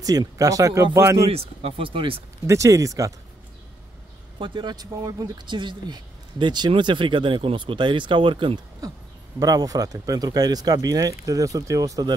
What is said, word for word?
țin. Că așa a că banii... A fost un risc. A fost un risc. De ce ai riscat? Poate era ceva mai bun decât cincizeci de lei. Deci nu ți-e frică de necunoscut, ai riscat oricând. Da. Bravo, frate, pentru că ai riscat bine, de desubt e o sută de lei.